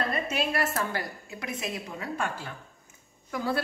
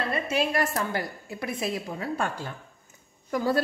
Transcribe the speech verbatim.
தேங்காய் சம்பல் எப்படி செய்ய போறோம்னு பார்க்கலாம். இப்போ முதல்ல